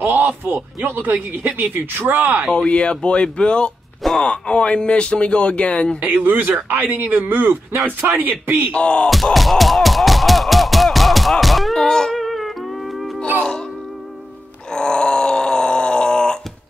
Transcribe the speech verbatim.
awful. You don't look like you can hit me if you try. Oh, yeah, boy, Bill. Oh, oh, I missed. Let me go again. Hey, loser, I didn't even move. Now it's time to get beat. Oh, oh, oh, oh, oh, oh, oh, oh, oh, oh, oh, oh.